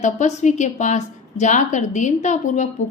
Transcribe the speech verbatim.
तपस्वी के पास जाकर दीनता पूर्वक